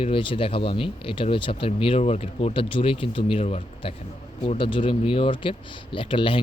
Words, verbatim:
রয়েছে দেখাবো আমি। এটা রয়েছে আপনার মিরর ওয়ার্কের, পুরোটা জুড়েই কিন্তু মিরর ওয়ার্ক, দেখেন পুরোটা জুড়ে মিরর ওয়ার্কের একটা লেহেঙ্গা